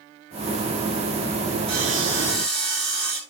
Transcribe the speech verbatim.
(no speech)